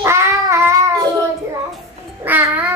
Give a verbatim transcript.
Bye.